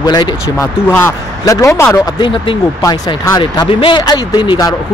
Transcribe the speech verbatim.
ဝယ်လိုက်တဲ့အချိန်မှာသူဟာလက်လောမှာတော့အသင်းနှစ်သင်းကိုပိုင်ဆိုင်ထားတယ်ဒါပေမဲ့အဲ့ဒီအသင်းတွေကတော့